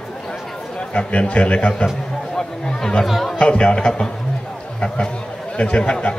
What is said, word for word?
ครับเรียนเชิญเลยครับท่านเข้าแถวนะครับครับครับเรียนเชิญท่านกลับ